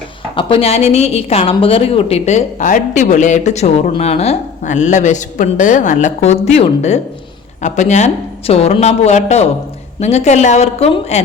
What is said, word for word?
അപ്പോൾ ഞാനിനി ഈ കണമ്പ് കറി കൂട്ടിയിട്ട് അടിപൊളിയായിട്ട് ചോറുണ്ണാണ്. നല്ല വിശപ്പുണ്ട്, നല്ല കൊതിയുണ്ട്. അപ്പം ഞാൻ ചോറുണ്ണാൻ പോവാട്ടോ. നിങ്ങൾക്ക് എല്ലാവർക്കും